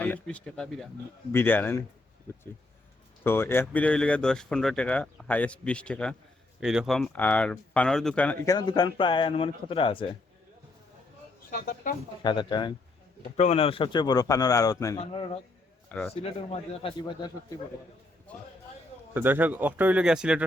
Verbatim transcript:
বিশ টাকা বিরা বিরা না বুঝছি তো এক বিরা হইলে দশ পনেরো টাকা হাইয়েস্ট বিশ টাকা এইরকম আর পানের দোকান এখানে দোকান প্রায় আনুমানিক কতটা আছে সাত আটটা সাত আটটা ওটা মানে সবচেয়ে বড় পানের আড়ত নাই সিলেটের মধ্যে কাজী বাজার সবচেয়ে বড় তো দর্শক অক্টো হইল গিয়া সিলেটের